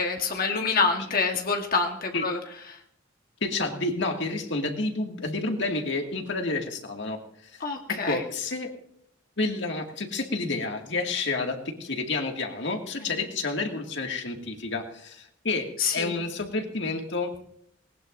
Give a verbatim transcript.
insomma, illuminante, svoltante quello che Che c'ha de no, che risponde a dei pub a dei problemi che in quella teoria ci stavano. Ecco, Okay. se quella se se quell'idea riesce ad attecchire piano piano, succede che c'è una rivoluzione scientifica, che è Sì. un sovvertimento